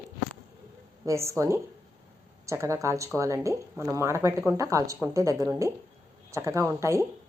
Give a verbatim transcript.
వేసుకొని చక్కగా కాల్చుకోవాలండి. మనం మాడపెట్టుకుంటా కాల్చుకుంటే దగ్గరుండి చక్కగా ఉంటాయి.